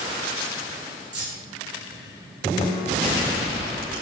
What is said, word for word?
(no speech)